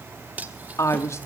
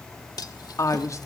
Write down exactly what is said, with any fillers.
I was